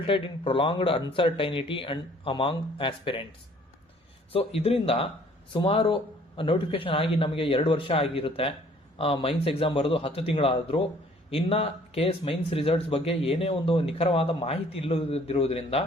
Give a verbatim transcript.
resulted in prolonged uncertainty and among aspirants. So ಇದರಿಂದ ಸುಮಾರು notification ಆಗಿ ನಮಗೆ ಎರಡು ವರ್ಷ ಆಗಿರುತ್ತೆ. ಮೈನ್ಸ್ ಎಕ್ಸಾಮ್ ಬರೋದು ಹತ್ತು ತಿಂಗಳಾದರೂ ಇನ್ನು ಕೆ ಎಸ್ ಮೈನ್ಸ್ ರಿಸಲ್ಟ್ಸ್ ಬಗ್ಗೆ ಏನೇ ಒಂದು ನಿಖರವಾದ ಮಾಹಿತಿ ಇಲ್ಲದಿರುವುದರಿಂದ